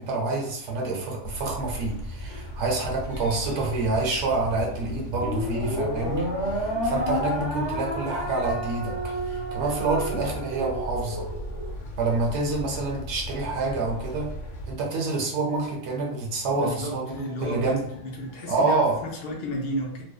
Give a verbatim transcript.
انت لو عايز فنادق فخ- فخمة فيه، عايز حاجات متوسطة فيه، عايز شقق على قد الإيد برضه فيه، فاهمني؟ فانت هناك ممكن تلاقي كل حاجة على قد إيدك. كمان في الأول في الآخر هي محافظة، فلما تنزل مثلا تشتري حاجة أو كده، انت بتنزل السوبر ماركت كأنك بتتسوق في بالظبط، السوبر اللي هو ماركت اللي بت... جنب. بت... بتحس انها في اه، نفس الوقت مدينة وكده.